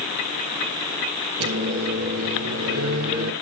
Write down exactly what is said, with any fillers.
(no speech)